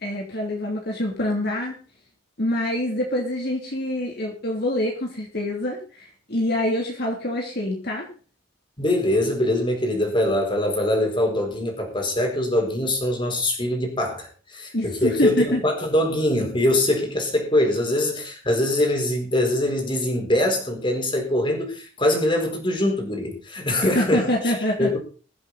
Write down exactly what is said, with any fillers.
é, para levar meu cachorro para andar, mas depois a gente, eu, eu vou ler com certeza, e aí eu te falo o que eu achei, tá? Beleza, beleza, minha querida. Vai lá, vai lá, vai lá levar o doguinho para passear, que os doguinhos são os nossos filhos de pata. Porque aqui eu tenho quatro doguinhos e eu sei o que que é sair com eles. Às vezes, às vezes eles, às vezes eles desembestam, querem sair correndo, quase me levam tudo junto, guri.